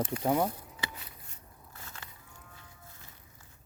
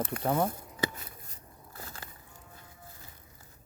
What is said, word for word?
Tut ama.